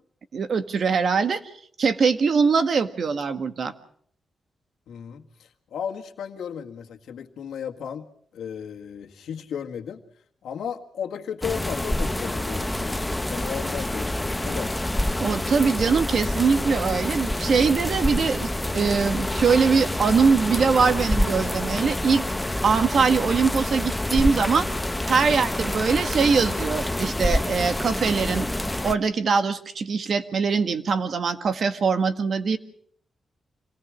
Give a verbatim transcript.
ötürü herhalde. Kepekli unla da yapıyorlar burada. Hı hı. Aa, onu hiç ben görmedim mesela. Kepekli unla yapan e, hiç görmedim. Ama o da kötü olmaz. O tabii canım, kesinlikle öyle. Şeyde de bir de e, şöyle bir anım bile var benim gözlemeyle. İlk Antalya Olimpos'a gittiğim zaman her yerde böyle şey yazıyor. İşte e, kafelerin, oradaki daha doğrusu küçük işletmelerin diyeyim, tam o zaman kafe formatında değil.